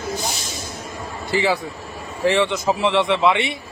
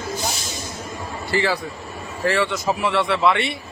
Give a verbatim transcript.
ঠিক আছে, এই হচ্ছে স্বপ্ন যাচ্ছে বাড়ি।